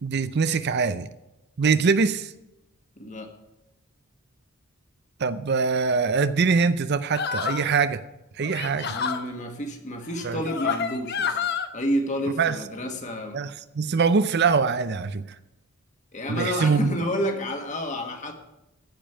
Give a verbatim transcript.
بيتمسك عادي. بيتلبس. لا. طب آه، اديني هنت، طب حتى اي حاجة اي يا حاجة. عم ما فيش ما فيش طالب ما عندوش يا اسطى. اي طالب في بس مدرسة. بس بس موجود في القهوة عادي على فكرة. يا ما انا بيحسبوه. أنا بقول لك على اه على حد.